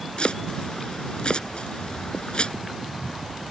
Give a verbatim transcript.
(no speech)